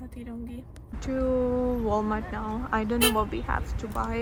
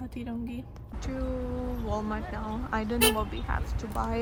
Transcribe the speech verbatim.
To Walmart now. I don't know what we have to buy.